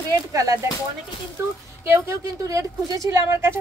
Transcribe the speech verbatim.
Red colour. দেখো অনেকে কিন্তু কেউ কেউ কিন্তু রেড খুঁজেছিল আমার কাছে